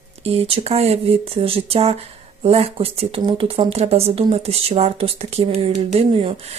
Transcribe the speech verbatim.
і чекає від життя легкості, тому тут вам треба задуматись, чи варто з такою людиною